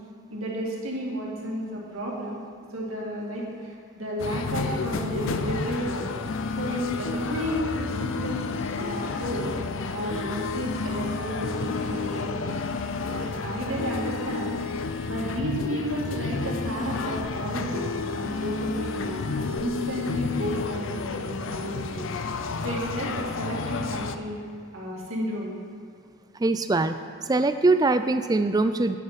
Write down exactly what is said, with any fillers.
the destiny worsens the problem. So the like the lack of confidence, so especially uh, message I can understand. But these people try to have instantly based on they just selective typing uh, syndrome. I swear, selective typing syndrome should